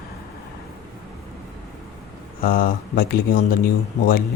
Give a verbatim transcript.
uh, by clicking on the new mobile